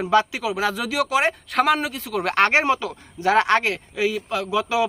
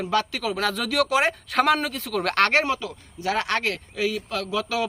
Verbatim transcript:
বাড়তি করবে না, যদিও করে সামান্য কিছু করবে। আগের মতো যারা আগে এই গত